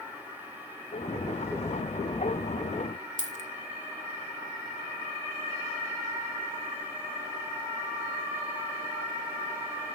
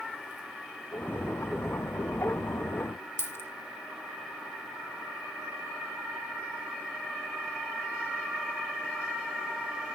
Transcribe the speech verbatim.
(no speech)